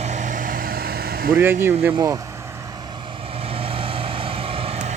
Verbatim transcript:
Бур'янів нема.